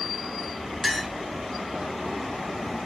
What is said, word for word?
(no speech)